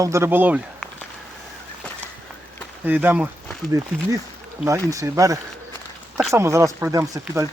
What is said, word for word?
до риболовлі. І йдемо туди під ліс, на інший берег. Так само зараз пройдемося під